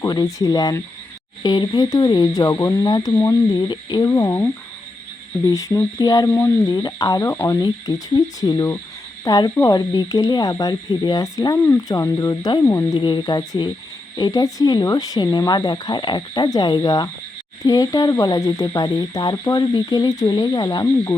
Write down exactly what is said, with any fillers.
করেছিলেন। এর ভেতরে জগন্নাথ মন্দির এবং বিষ্ণুপ্রিয়ার মন্দির আরও অনেক কিছুই ছিল। তারপর বিকেলে আবার ফিরে আসলাম চন্দ্রোদয় মন্দিরের কাছে। এটা ছিল সিনেমা দেখার একটা জায়গা, থিয়েটার বলা যেতে পারে। তারপর বিকেলে চলে গেলাম